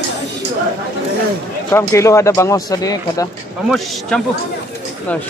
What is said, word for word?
Kam kilo ada bangos tadi kada. Bangos campur.